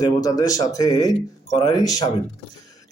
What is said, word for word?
দেবতাদের সাথে করারই সামিল।